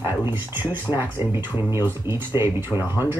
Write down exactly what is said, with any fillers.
at least two snacks in between meals each day between one hundred